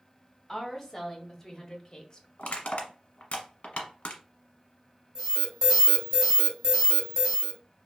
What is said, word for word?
are selling the three hundred cakes.